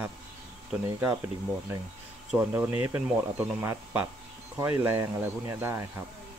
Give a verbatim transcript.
ครับตัวนี้ก็เป็นอีกโหมดหนึ่งส่วนตัวนี้เป็นโหมดอัตโนมัติปรับค่อยแรงอะไรพวกนี้ได้ครับ